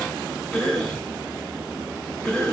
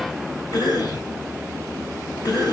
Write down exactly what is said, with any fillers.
Yeah.